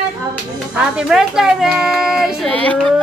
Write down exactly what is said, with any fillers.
Happy birthday, Besh!